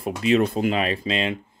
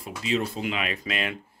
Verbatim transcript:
Beautiful, beautiful knife, man.